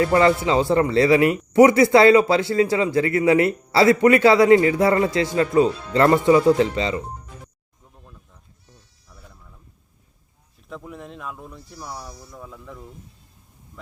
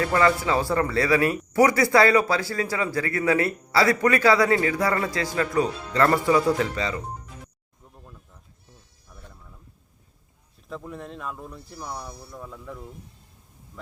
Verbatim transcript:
భయపడాల్సిన అవసరం లేదని, పూర్తి స్థాయిలో పరిశీలించడం జరిగిందని, అది పులి కాదని నిర్ధారణ చేసినట్లు గ్రామస్తులతో తెలిపారు. చిరుతపులి నాలుగు రోజుల నుంచి మా ఊర్లో వాళ్ళందరూ